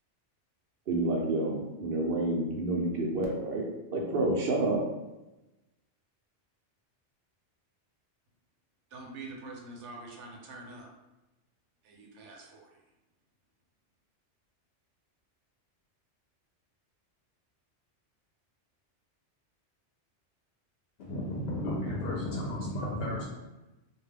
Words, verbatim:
They be like, yo, when it rain, you know you get wet, right? Like, bro, shut up. Don't be the person that's always trying to turn up and you pass forty. Don't be the person talking about Thursday.